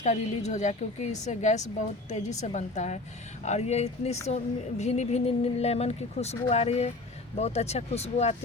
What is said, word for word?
का रिलीज हो जाए, क्योंकि इससे गैस बहुत तेज़ी से बनता है। और ये इतनी भीनी भीनी लेमन की खुशबू आ रही है, बहुत अच्छा खुशबू आती है।